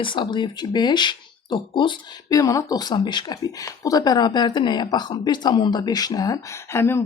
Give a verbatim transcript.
Hesablayıb ki, beş, doqquz, bir manat doxsan beş qəpik. Bu da bərabərdir nəyə? Baxın, bir tam onda beşlə həmin